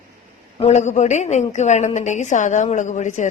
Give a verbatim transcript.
മുളക് പൊടി നിങ്ങൾക്ക് വേണമെന്നുണ്ടെങ്കിൽ സാധാ മുളക് പൊടി ചേർത്ത്